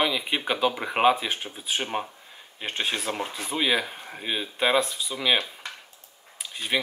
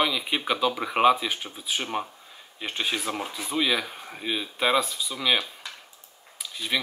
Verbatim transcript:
Niech kilka dobrych lat jeszcze wytrzyma, jeszcze się zamortyzuje. Teraz w sumie